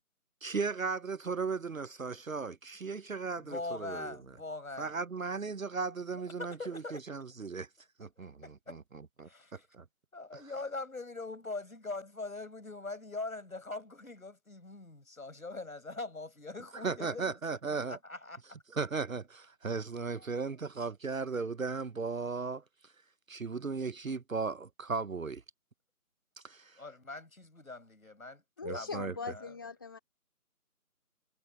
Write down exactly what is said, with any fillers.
کیه قدر تو رو بدونه ساشا؟ کیه که قدر تو رو واقعا بدونه؟ واقعا فقط من اینجا قدر میدونم که بکشم زیرت. یادم نمیره اون بازی گادفادر بودی اومدی یار انتخاب کنی گفتی هم، ساشا به نظرم مافیای خوبیه. اسنایپر انتخاب کرده بودم با کی بود اون یکی؟ با کابوی آره من چیز بودم دیگه، من میشه کبوی اون اسنایپر. بازی بودم. یاد من